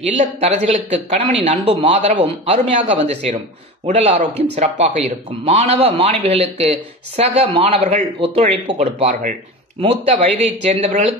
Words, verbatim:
இல்லத்தரசிகளுக்கு கணவனின் அன்பும் ஆதரவும் அருமையாக வந்து சேரும். உடல் ஆரோக்கியம் சிறப்பாக இருக்கும். மாணவ மாணவிகளுக்கு சக மாணவர்கள் ஒத்துழைப்பு கொடுப்பார்கள். மூத்த வயதைச் சேர்ந்தவர்களுக்கு